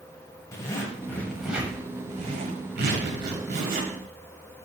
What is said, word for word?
(no speech)